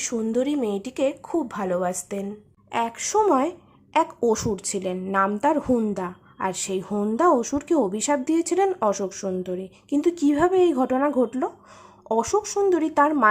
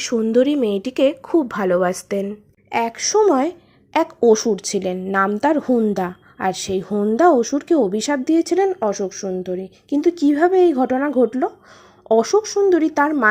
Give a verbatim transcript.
সুন্দরী মেয়েটিকে খুব ভালোবাসতেন। এক সময় এক অসুর ছিলেন, নাম তার হুন্দা, আর সেই হুন্দা অসুরকে অভিশাপ দিয়েছিলেন অশোক সুন্দরী। কিন্তু কিভাবে এই ঘটনা ঘটল? অশোক সুন্দরী তার